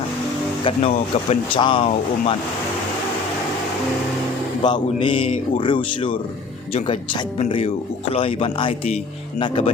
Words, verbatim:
kano kepencau umat ba uni urus lur jongka jaj benriu ukloi ban I T nak